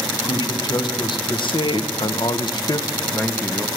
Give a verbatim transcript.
who the church was crusade on August fifth, nineteen oh five.